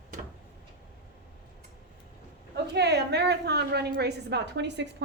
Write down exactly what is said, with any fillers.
Okay, a marathon running race is about twenty-six